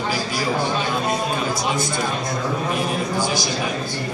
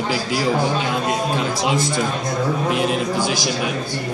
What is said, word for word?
big deal, but um, kind of close to being in a position that